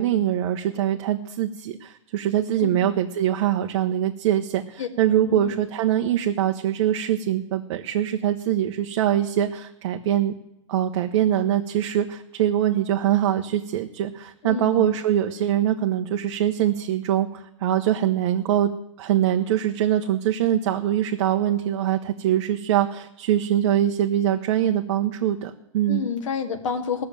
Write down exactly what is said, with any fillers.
另一个人，而是在于他自己，就是他自己没有给自己画好这样的一个界限。那如果说他能意识到，其实这个事情的本身是他自己是需要一些改变呃，改变的，那其实这个问题就很好的去解决。那包括说有些人他可能就是深陷其中，然后就很难够很难就是真的从自身的角度意识到问题的话，他其实是需要去寻求一些比较专业的帮助的。嗯。嗯，专业的帮助或